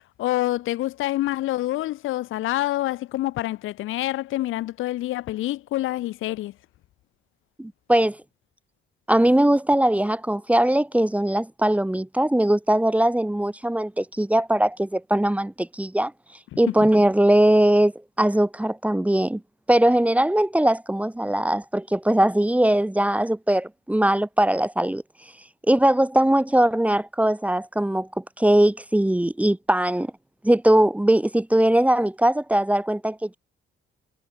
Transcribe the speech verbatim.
¿O te gusta es más lo dulce o salado, así como para entretenerte mirando todo el día películas y series? Pues a mí me gusta la vieja confiable, que son las palomitas. Me gusta hacerlas en mucha mantequilla para que sepan a mantequilla y ponerles azúcar también. Pero generalmente las como saladas porque pues así es ya súper malo para la salud. Y me gusta mucho hornear cosas como cupcakes y, y pan. Si tú, vi- si tú vienes a mi casa te vas a dar cuenta que